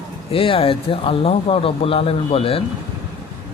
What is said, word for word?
এই আয়াতে আল্লাহ পাক রব্বুল আলামিন বলেন,